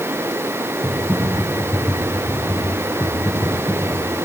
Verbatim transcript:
(no speech)